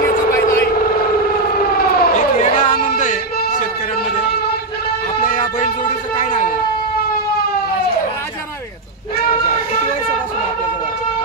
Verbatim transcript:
एक वेगळा आनंद आहे शेतकऱ्यांमध्ये. आपल्या या बैलजोडीचं काय नाव आहे? राजा नाव आहे. किती वर्षापासून आपल्याजवळ?